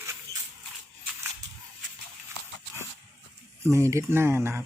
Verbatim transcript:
มีดิสหน้านะครับ